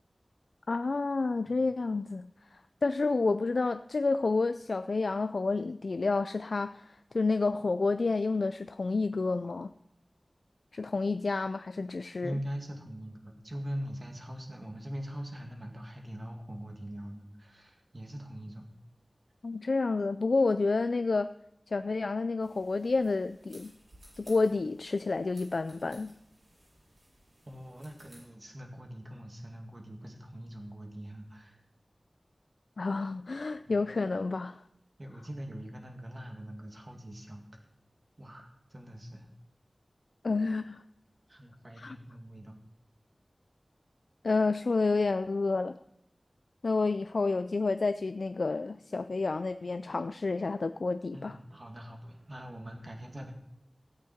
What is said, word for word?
啊，这样子，但是我不知道这个火锅小肥羊的火锅底料是它，就那个火锅店用的是同一个吗？是同一家吗？还是只是？应该是同一个，就跟你在超市，我们这边超市还能买到海底捞火锅底料呢，也是同一种。哦这样子？不过我觉得那个小肥羊的那个火锅店的底锅底吃起来就一般般。哦，那可能你吃的锅底跟我吃的那锅底不是同一种锅底啊。啊，有可能吧。对，我记得有一个那个辣的那个超级香，哇，真的是嗯，很怀念那个味道。呃，说的有点饿了。那我以后有机会再去那个小肥羊那边尝试一下它的锅底吧。嗯，好的好的，那我们改天再聊。